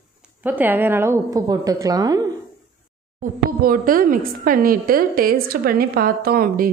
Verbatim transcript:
இப்போ தேவையான அளவு உப்பு போட்டுக்கலாம். உப்பு போட்டு மிக்ஸ் பண்ணிவிட்டு டேஸ்ட் பண்ணி பார்த்தோம் அப்படின்னா